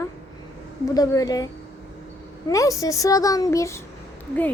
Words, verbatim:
Bu da böyle. Neyse sıradan bir gün